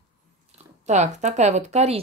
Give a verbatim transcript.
Так, такая вот коричневая.